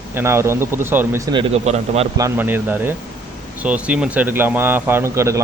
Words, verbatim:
ஏன்னா அவர் வந்து புதுசாக ஒரு மிஷின் எடுக்க போகிறன்ற மாதிரி பிளான் பண்ணியிருந்தார். ஸோ சீமெண்ட்ஸ் எடுக்கலாமா, ஃபானுக்கு எடுக்கலாம்